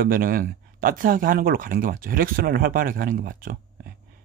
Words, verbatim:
그러면은 따뜻하게 하는 걸로 가는 게 맞죠. 혈액순환을 활발하게 하는 게 맞죠.